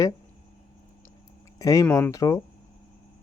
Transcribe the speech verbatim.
এই মন্ত্র